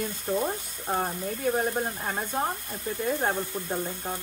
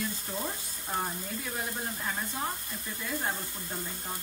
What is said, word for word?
in stores. Uh, may be available on Amazon. If it is, I will put the link out